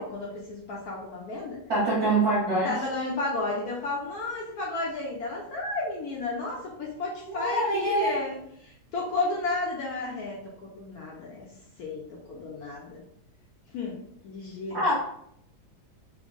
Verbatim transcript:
Quando eu preciso passar alguma venda. Tá tocando pagode. Tá tocando pagode. Então eu falo, não, esse pagode aí. Ela, ai menina, nossa, o Spotify aqui é... Tocou do nada. Ela, é, tocou do nada, é, sei, tocou do nada. Hum, ligeiro. Ah,